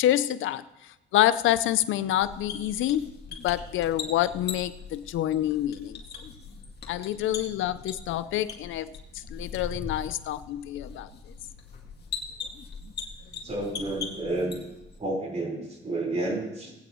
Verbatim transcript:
Cheers to that. Life lessons may not be easy, but they're what make the journey meaningful. I literally love this topic, and it's literally nice talking to you about this. So, uh, uh, hope again. Well, again.